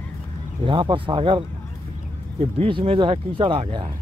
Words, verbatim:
यहाँ पर सागर के बीच में जो है कीचड़ आ गया है।